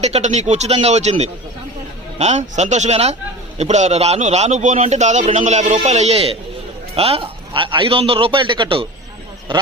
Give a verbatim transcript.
Ticket నీకు ఉచితంగా వచ్చింది, సంతోషమేనా? ఇప్పుడు రాను రాను పోను అంటే దాదాపు రెండు వందల యాభై రూపాయలు అయ్యాయి, ఐదు వందల రూపాయల టికెట్